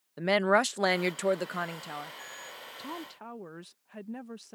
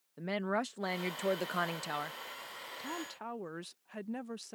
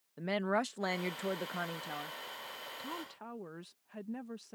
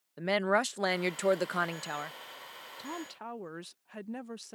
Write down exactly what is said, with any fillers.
The men rushed Lanyard toward the conning tower. Tom Towers had never